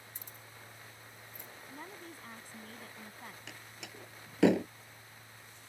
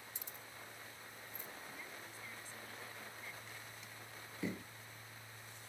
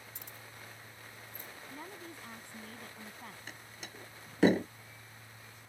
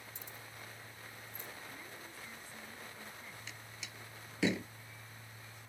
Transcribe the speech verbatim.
None of these acts made it on the fence.